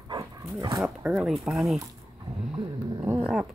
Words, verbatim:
You're up early, Bonnie. You're up